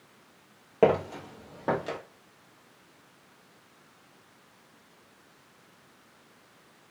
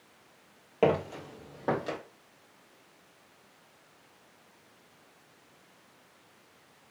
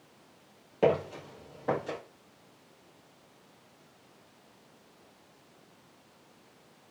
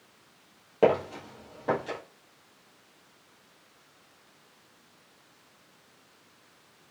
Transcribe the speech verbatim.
(no speech)